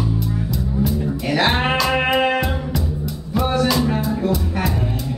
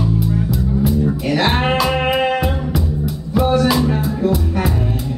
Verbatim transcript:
and I'm buzzing around your hand.